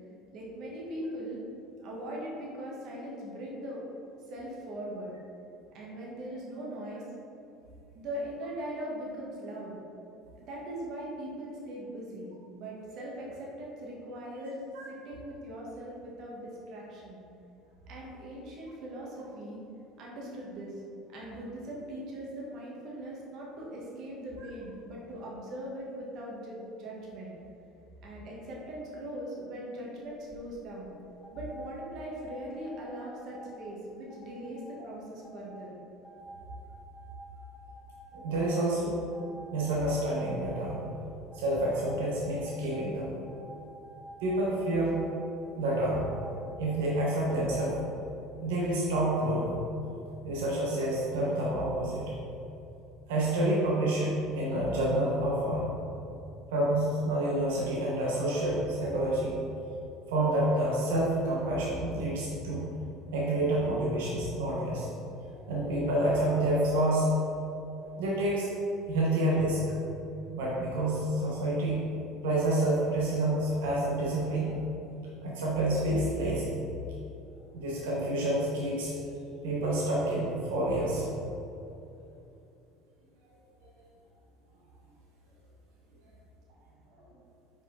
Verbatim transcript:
Like many people avoid it because silence bring the self forward, and when there is no noise, the inner dialogue becomes loud. That is why people stay busy. But self acceptance requires sitting with yourself without distraction. And ancient philosophy understood this, and Buddhism teaches the mindfulness not to escape the pain but to observe it without ju- judgment. And acceptance grows when judgment slows down. But modern life rarely allows such space, which delays the process further. There is also misunderstanding that uh, self-acceptance means giving up. People fear that uh, if they accept themselves, they will stop growing. Research says that the opposite. I study published in a journal of uh, Personal University and uh, Social Psychology found that the self-compassion leads to a greater motivation, not less. And people accept their flaws, they take healthier risk. But because society prizes self-resistance as discipline, acceptance feels lazy. This confusion keeps people stuck in four years.